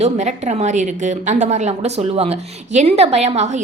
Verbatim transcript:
மிரட்டுற மாதிரி இருக்குது அந்த மாதிரிலாம் கூட சொல்லுவாங்க. எந்த பயமாக